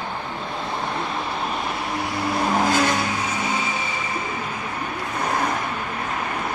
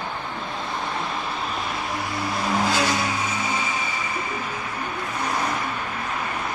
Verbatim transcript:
(no speech)